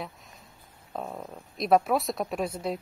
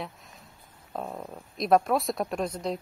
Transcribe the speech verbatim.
и вопросы, которые задают